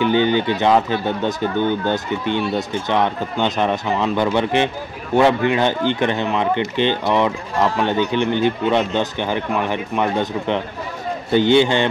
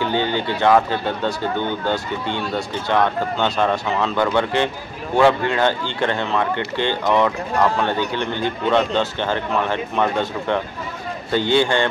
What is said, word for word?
के ले लेके जात है, दस दस के दो, दस के तीन, दस के चार, कितना सारा सामान भर भर के पूरा भीड़ है ई कर है मार्केट के। और आप मतलब देखे ले मिली पूरा दस के हर एक माल हर एक माल दस रुपया। तो ये है